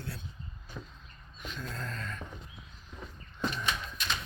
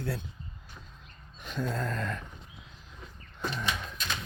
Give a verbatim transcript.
Gidelim.